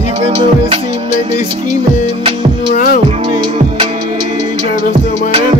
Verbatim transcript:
Even though they seem like they scheming around me, trying to steal my energy.